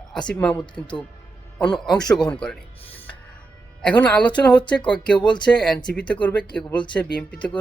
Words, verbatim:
আসিফ মাহমুদ কিন্তু অংশগ্রহণ করেনি। এখন আলোচনা হচ্ছে, কেউ বলছে এনসিপিতে করবে, কেউ বলছে বিএনপিতে করবে।